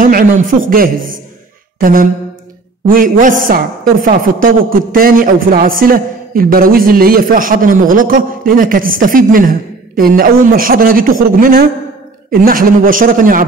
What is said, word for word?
شمع منفوخ جاهز، تمام. ووسع، ارفع في الطبق الثاني او في العاسله البراويز اللي هي فيها حضنه مغلقه، لانك هتستفيد منها، لان اول ما الحضنه دي تخرج منها النحل مباشره يعبي.